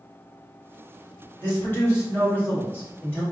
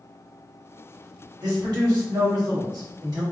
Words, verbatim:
This produced no result until